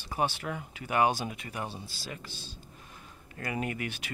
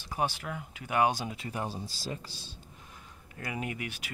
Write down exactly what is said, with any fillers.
cluster, two thousand to two thousand six. You're going to need these two